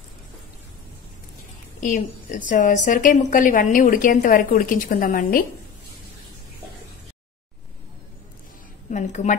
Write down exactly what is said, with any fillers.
ఈ సొరకాయ ముక్కలు ఇవన్నీ ఉడికేంత వరకు ఉడికించుకుందామండి. మనకు